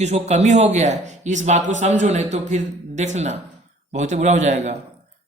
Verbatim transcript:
इसको कमी हो गया है, इस बात को समझो, नहीं तो फिर देख लेना बहुत बुरा हो जाएगा।